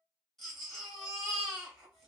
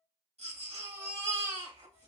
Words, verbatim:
(no speech)